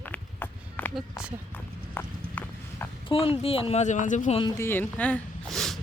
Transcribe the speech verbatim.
আচ্ছা ফোন দিয়েন মাঝে মাঝে ফোন দিয়েন হ্যাঁ